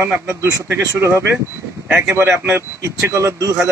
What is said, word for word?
আপনার দুশো থেকে শুরু হবে, একেবারে আপনার ইচ্ছে করলে দু হাজার